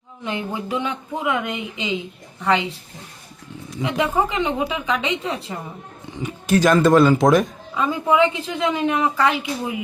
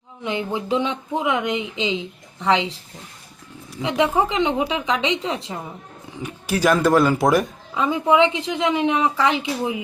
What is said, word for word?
এই বৈদ্যনাথপুর আর এই এই হাই স্কুল দেখো কেন ভোটার কার্ডেই তো আছে আমার। কি জানতে পারলেন পরে? আমি পরে কিছু জানি না, আমার কাল কি বললি